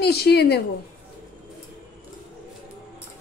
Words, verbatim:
মিশিয়ে নেব।